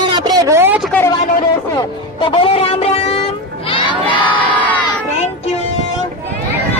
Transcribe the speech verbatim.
આપણે રોજ કરવાનો રહેશે. તો બોલો રામ રામ. Thank you.